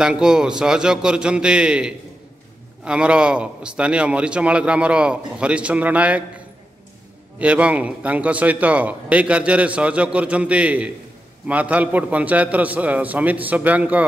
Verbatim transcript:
तांको सहयोग करुछन्ते आमर स्थानीय मरीचमाल ग्रामर हरिश्चंद्र नायक एवं तांको सहित यह कार्य सहयोग करुछन्ते माथालपुट पंचायतर समिति सभ्यांक